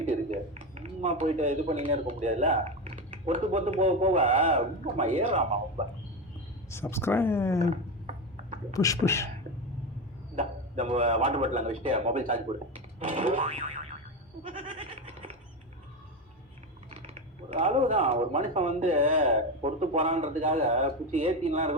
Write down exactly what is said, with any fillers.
இருக்கு சும்மா போயிட்டு இது பண்ணினே இருக்க முடியாதுல்ல. பொத்து பொத்து போக போக ரொம்பமா ஏறாமா ரொம்ப. Subscribe push push. இந்த வாட்டர் பாட்டில் அங்கே வச்சுட்டு மொபைல் சார்ஜ் போடு. ஒரு அளவுதான் ஒரு மனுஷன் வந்து பொறுத்து போறான்றதுக்காக குச்சி ஏத்தின்லாம்